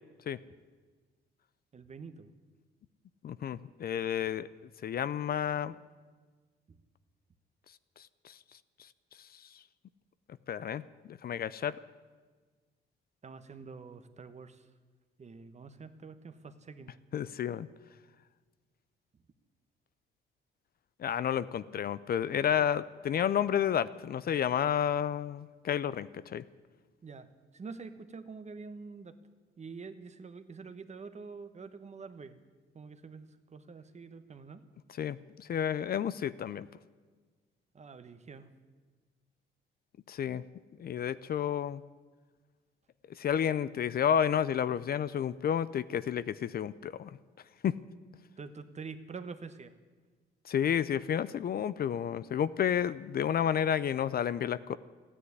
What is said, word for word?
Sí. El Benito. Uh-huh. Eh, se llama... Espera, ¿eh? Déjame callar. Estamos haciendo Star Wars. Eh, ¿Cómo se llama esta cuestión? Fast-checking. Sí, man. Ah, no lo encontré, man. Pero era... tenía un nombre de Darth. No se llamaba Kylo Ren, ¿cachai? Ya. Si no se había escuchado como que había un Darth. Y ese lo, ese lo quita de otro, de otro como Darth Vader. Como que se ven cosas así, ¿no? Sí, sí, es un Sith también. Pues. Ah, brígido. Sí, y de hecho... Si alguien te dice, ay, no, si la profecía no se cumplió, tienes que decirle que sí se cumplió. Bueno. ¿Tú, tú, tú eres pro profecía? Sí, sí, al final se cumple. Bueno. Se cumple de una manera que no salen bien las cosas.